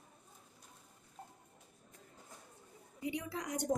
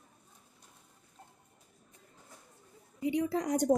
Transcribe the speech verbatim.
ভিডিওটা আজ